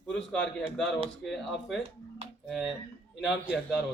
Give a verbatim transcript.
पुरस्कार के हकदार हो सके, आप इनाम के हकदार हो